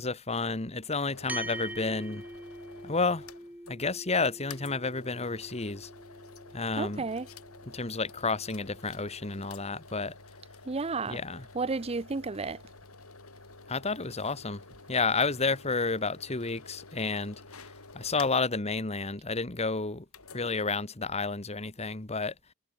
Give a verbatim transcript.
It's a fun. It's the only time I've ever been. Well, I guess yeah. That's the only time I've ever been overseas. Um, okay. In terms of like crossing a different ocean and all that, but. Yeah. Yeah. What did you think of it? I thought it was awesome. Yeah, I was there for about two weeks, and I saw a lot of the mainland. I didn't go really around to the islands or anything, but